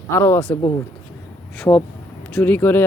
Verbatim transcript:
আরও আছে বহুত, সব চুরি করে